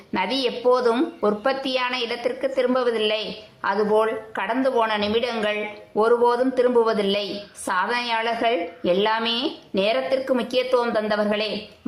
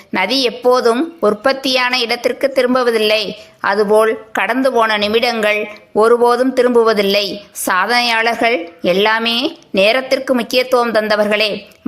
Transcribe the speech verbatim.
நதி எப்போதும் உற்பத்தியான இடத்திற்கு திரும்புவதில்லை. அதுபோல் கடந்து போன நிமிடங்கள் ஒருபோதும் திரும்புவதில்லை. சாதனையாளர்கள் எல்லாமே நேரத்திற்கு முக்கியத்துவம் தந்தவர்களே.